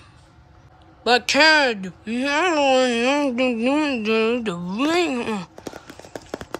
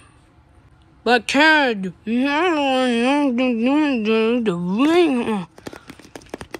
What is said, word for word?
But Karen, you don't want to do the ring.